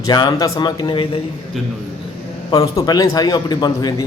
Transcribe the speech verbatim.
ਜਾਣ ਦਾ ਸਮਾਂ ਕਿੰਨੇ ਵਜੇ ਦਾ ਜੀ? ਤਿੰਨ ਵਜੇ। ਪਰ ਉਸ ਤੋਂ ਪਹਿਲਾਂ ਹੀ ਸਾਰੀਆਂ ਓਪੀਡੀ ਬੰਦ ਹੋ ਜਾਂਦੀਆਂ?